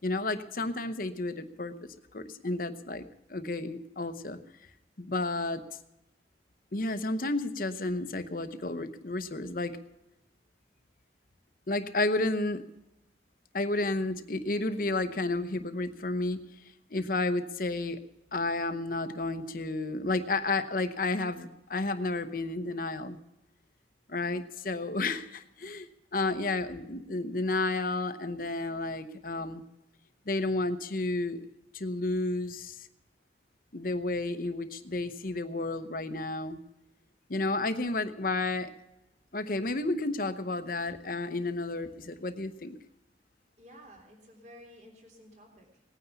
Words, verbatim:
You know, like sometimes they do it on purpose, of course, and that's like okay also. But yeah, sometimes it's just a psychological re- resource. Like like I wouldn't I wouldn't it, it would be like kind of hypocrite for me if I would say I am not going to like I, I like I have I have never been in denial, right? So uh, yeah, d- denial, and then like um, they don't want to to lose the way in which they see the world right now. You know, I think what why okay, maybe we can talk about that uh, in another episode. What do you think? Yeah, it's a very interesting topic.